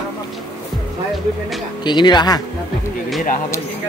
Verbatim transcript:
Kayak gini dah ha. Kayak gini dah apa?